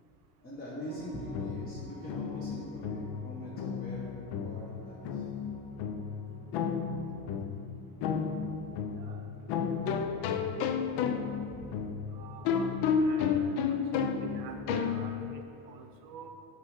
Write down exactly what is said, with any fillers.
And the amazing thing is, you can always improve it no matter where you are in life.